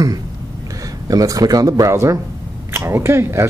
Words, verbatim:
And let's click on the browser. Okay, as